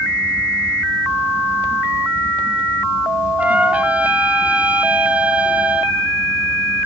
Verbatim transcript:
(no speech)